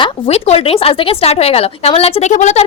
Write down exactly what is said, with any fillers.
With cold drinks আজ থেকে start হয়ে গেল। কেমন লাগছে দেখে বলো তো।